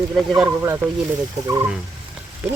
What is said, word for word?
இதுல ஜிகருக்கு இவ்வளவு தொய்யில் இருக்குது.